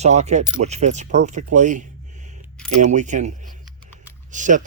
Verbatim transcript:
socket, which fits perfectly, and we can set